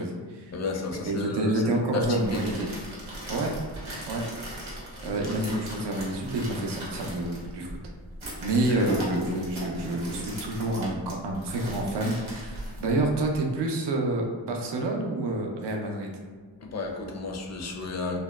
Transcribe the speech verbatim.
Bah, ça, ça, et j'étais encore un petit peu. Ouais, ouais. Euh, il m'a dit que je peux faire des études et je vais sortir du foot. Mais euh, je, je, je suis toujours un, un très grand fan. D'ailleurs, toi, t'es plus euh, Barcelone ou euh, Real Madrid? Bah écoute, moi je suis, je suis un